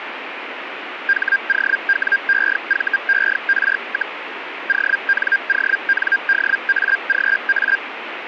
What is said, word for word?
(no speech)